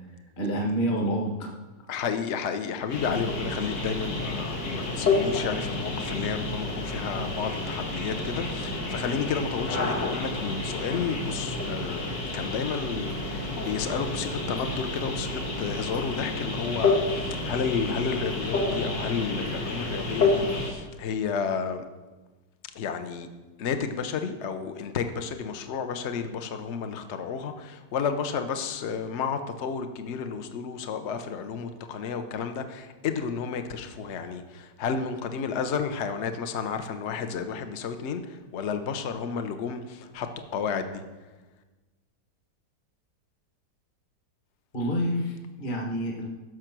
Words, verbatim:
الأهمية والعمق. حقيقي حقيقي حبيبي علي، ربنا يخليك دايما ما تسيبنيش يعني في المواقف اللي هي بنكون فيها بعض التحديات كده. فخليني كده ما اطولش عليك واقول لك ان سؤالي بص آه، كان دايما بيسأله بصيغة تندر كده وبصيغة هزار وضحك، اللي هو هل ال- هل الرياضيات دي او هل العلوم الرياضية دي هي يعني ناتج بشري او انتاج بشري، مشروع بشري، البشر هم اللي اخترعوها، ولا البشر بس مع التطور الكبير اللي وصلوا له سواء بقى في العلوم والتقنية والكلام ده قدروا ان هم يكتشفوها؟ يعني هل من قديم الازل الحيوانات مثلا عارفة ان واحد زائد واحد بيساوي اتنين، ولا البشر هم اللي جم حطوا القواعد دي؟ والله يعني